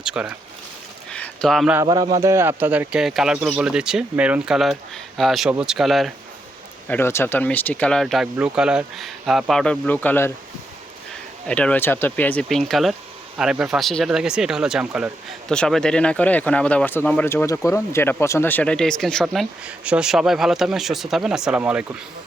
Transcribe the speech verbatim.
করা। তো আমরা আবার আমাদের আপনাদেরকে কালারগুলো বলে দিচ্ছি। মেরুন কালার, সবুজ কালার, এটা হচ্ছে আপনার মিষ্টি colour, dark blue colour, powder blue colour, এটা রয়েছে আপনার পেঁয়াজি পিঙ্ক কালার, আর একবার ফার্স্টে যেটা দেখেছি এটা হলো জাম কালার। তো সবাই দেরি না করে এখন আমাদের হোয়াটসঅ্যাপ নম্বরে যোগাযোগ করুন, যেটা পছন্দ হয় সেটাই স্ক্রিনশট নেন। সো সবাই ভালো থাকবেন, সুস্থ থাকবেন। আসসালামু আলাইকুম।